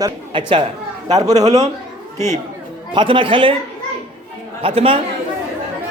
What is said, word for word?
আচ্ছা, তারপরে হলো কি ফাতেমা খেলে, ফাতেমা